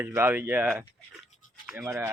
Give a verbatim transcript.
આવી ગયા અમારા